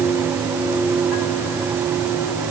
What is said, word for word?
(no speech)